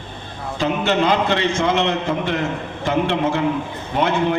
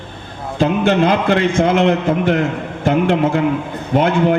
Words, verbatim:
தங்க நாற்கரை சால தந்த தங்க மகன் வாஜ்பாய்